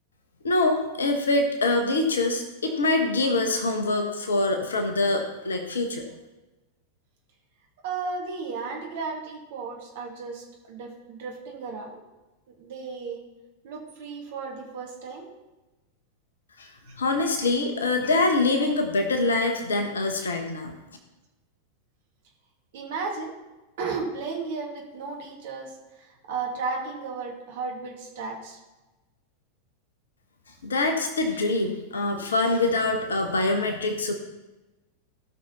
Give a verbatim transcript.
No, if it uh, glitches, it might give us homework for from the like future. Uh, the anti-gravity pods are just dif- drifting around. They look free for the first time. Honestly, uh, they are living a better life than us right now. Imagine playing here with no teachers, uh, tracking our heartbeat stats. That's the dream. Uh, fun without uh, biometrics.